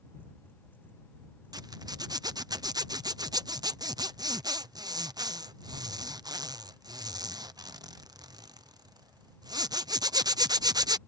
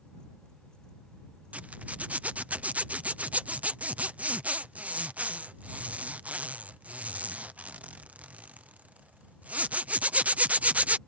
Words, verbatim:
(no speech)